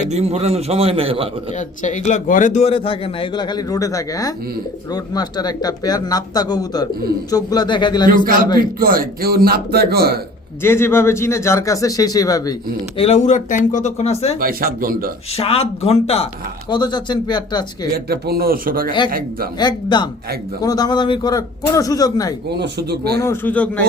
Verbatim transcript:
ডিম ফোটানোর সময় নাই আমার। আচ্ছা, এগুলা ঘরে দুয়ারে থাকে না, এগুলা খালি রোডে থাকে। হ্যাঁ, রোড মাস্টার একটা পেয়ার নাপ্তা কবুতর, চোখগুলা দেখা দিলাম। কেউ কালপিট কয়, কেউ নাপ্তা কয়, যে যেভাবে চিনে যার কাছে সেই সেইভাবেই। এগুলা উড়ার টাইম কতক্ষণ আছে ভাই? সাত ঘন্টা। সাত ঘন্টা। কত চাচ্ছেন পেয়ারটা আজকে? পেয়ারটা পনেরোশো টাকা একদম। একদম একদম। কোনো দামাদামি করার কোনো সুযোগ নাই, কোনো সুযোগ কোনো সুযোগ নাই।